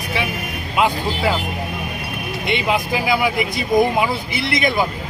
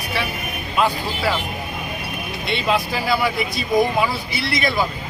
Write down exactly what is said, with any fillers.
Stand bus ধরতে আসে। এই বাস স্ট্যান্ডে আমরা দেখছি বহু মানুষ ইললিগেলভাবে